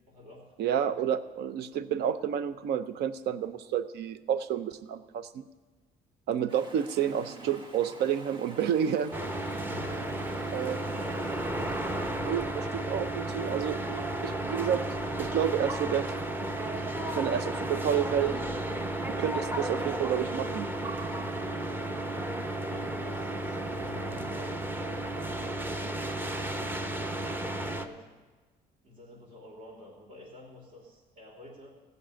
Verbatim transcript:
Ja, oder ich bin auch der Meinung, guck mal, du könntest dann, da musst du halt die Aufstellung ein bisschen anpassen. Aber mit Doppelzehn aus, aus Bellingham und Bellingham. Äh, das stimmt auch. Also, ich, wie gesagt, ich glaube, er ist so der, wenn er erst auf Super Power fällt, könntest du das auf jeden Fall, glaube ich, machen.